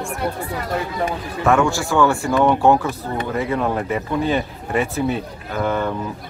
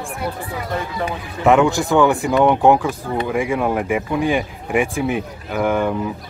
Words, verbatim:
Tara, učestvovala si na ovom konkursu regionalne deponije. Reci mi, um,